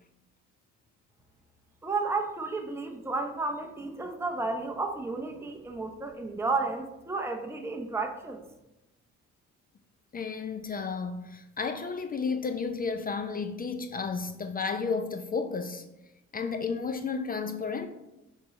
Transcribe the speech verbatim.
Well, I truly believe joint family teaches the value of unity, emotional endurance through everyday interactions. And uh, I truly believe the nuclear family teach us the value of the focus and the emotional transparent.